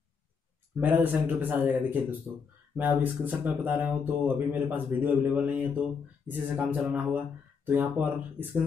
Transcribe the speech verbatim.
मेरा जैसा इंटरफेस आ जाएगा। देखिए दोस्तों, मैं अभी स्क्रीनशॉट में बता रहा हूँ, तो अभी मेरे पास वीडियो अवेलेबल नहीं है, तो इसी से काम चलाना होगा। तो यहाँ पर स्क्रीन